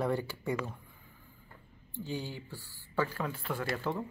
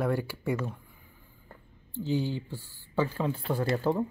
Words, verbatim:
A ver qué pedo. Y pues prácticamente esto sería todo.